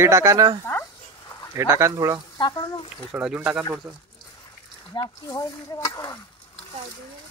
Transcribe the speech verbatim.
हे टाका ना, हे टाका ना थोडं, उसळ अजून टाका थोडस.